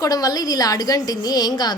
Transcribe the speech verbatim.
కొడం వల్ల ఇది ఇలా అడుగంటింది, ఏం కాదు.